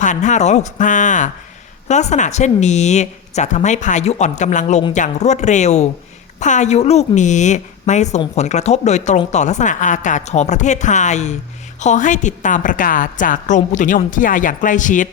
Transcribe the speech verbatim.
พันห้าร้อยหกสิบห้า ลักษณะเช่นนี้จะทำให้พายุอ่อนกำลังลงอย่างรวดเร็วพายุลูกนี้ไม่ส่งผลกระทบโดยตรงต่อลักษณะอากาศของประเทศไทยขอให้ติดตามประกาศจากกรมอุตุนิยมวิทยาอย่างใกล้ชิด